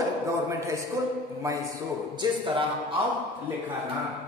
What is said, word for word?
Government high school Mysore, जिस तरह आप लिखाना।